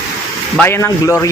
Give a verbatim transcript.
bayan ng Gloria.